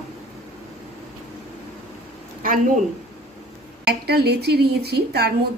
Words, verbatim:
আর নুন। একটা লেচি নিয়েছি, তার মধ্যে